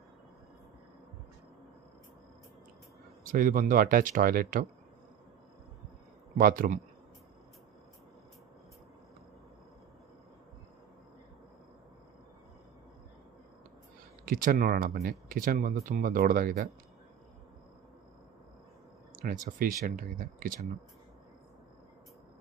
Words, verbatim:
So ಇದು ಬಂದು attach toilet, bathroom. Kitchen ನೋಡೋಣ ಬನ್ನಿ. ಕಿಚನ್ ಬಂದು ತುಂಬ ದೊಡ್ಡದಾಗಿದೆ, ಸಫಿಷಿಯೆಂಟ್ ಆಗಿದೆ ಕಿಚನ್ನು.